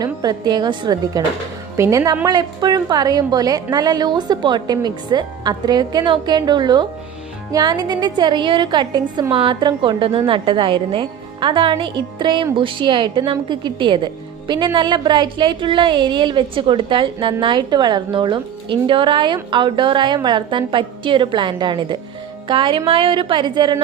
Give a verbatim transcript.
പ്രത്യേകം ശ്രദ്ധിക്കണം. പിന്നെ നമ്മൾ എപ്പോഴും പറയും പോലെ നല്ല ലൂസ് പോട്ടി മിക്സ് അത്രയൊക്കെ നോക്കേണ്ടുള്ളൂ. ഞാനിതിൻ്റെ ചെറിയൊരു കട്ടിങ്സ് മാത്രം കൊണ്ടുവന്ന് നട്ടതായിരുന്നേ, അതാണ് ഇത്രയും ബുഷിയായിട്ട് നമുക്ക് കിട്ടിയത്. പിന്നെ നല്ല ബ്രൈറ്റ് ലൈറ്റ് ഉള്ള ഏരിയയിൽ വെച്ച് കൊടുത്താൽ നന്നായിട്ട് വളർന്നോളും. ഇൻഡോറായും ഔട്ട്ഡോറായും വളർത്താൻ പറ്റിയൊരു പ്ലാന്റാണിത്. കാര്യമായ ഒരു പരിചരണം